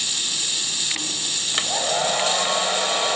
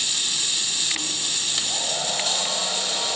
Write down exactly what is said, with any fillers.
(no speech)